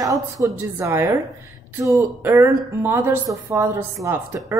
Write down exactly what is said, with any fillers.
childhood desire to earn mother's or father's love, to earn